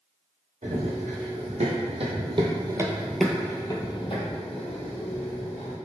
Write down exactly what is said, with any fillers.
(no speech)